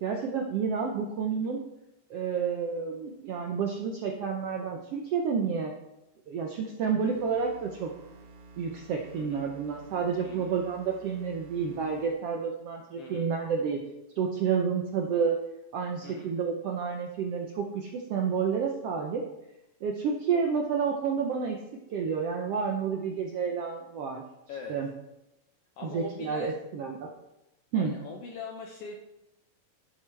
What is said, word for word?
Gerçekten İran bu konunun, eee, yani başını çekenlerden. Türkiye'de niye? Ya çünkü sembolik olarak da çok yüksek filmler bunlar. Sadece propaganda filmleri değil, belgesel, dokumentary Hı hı. filmler de değil. İşte o Kirazın Tadı, aynı Hı hı. şekilde o Panarne filmleri çok güçlü sembollere sahip. E, Türkiye mesela o konuda bana eksik geliyor. Yani var Nuri Bilge Ceylan var, işte Evet. Ama o Zekiler bile eskilerden. Hı. Hani o bile ama şey